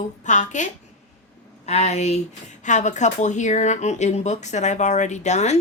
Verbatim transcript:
pocket. I have a couple here in books that I've already done.